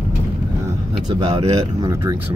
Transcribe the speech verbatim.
Uh, that's about it. I'm gonna drink some